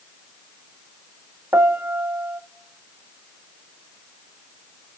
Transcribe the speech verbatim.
(no speech)